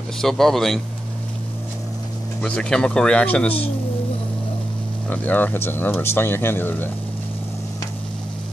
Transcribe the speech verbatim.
It's still bubbling. What's the chemical reaction? This oh, the arrowhead's in. Remember, it stung your hand the other day.